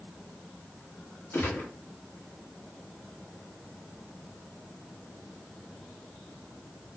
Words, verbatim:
(no speech)